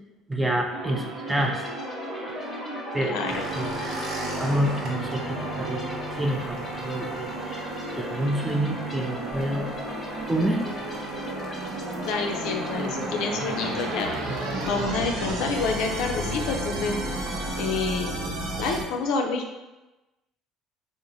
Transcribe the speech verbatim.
Yeah, it's just feel like uh, someone can shake it for it, feel comfortable with their own swimming, feel well. To me, Dale, siempre, si tienes sueñito ya, vamos a descansar, igual ya es tardecito, entonces, eh, dale, vamos a dormir.